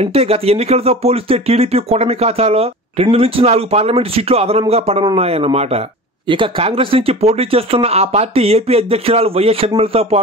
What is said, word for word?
అంటే గత ఎన్నికలతో పోలిస్తే టీడీపీ కూటమి ఖాతాలో రెండు నుంచి నాలుగు పార్లమెంటు సీట్లు అదనంగా పడనున్నాయన్నమాట. ఇక కాంగ్రెస్ నుంచి పోటీ చేస్తున్న ఆ పార్టీ ఏపీ అధ్యక్షురాలు వైఎస్ షర్మిలతో పాటు